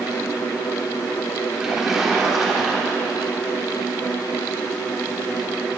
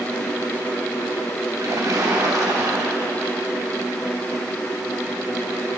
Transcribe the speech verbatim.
(no speech)